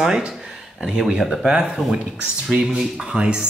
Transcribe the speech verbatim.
side. And here we have the bathroom with extremely high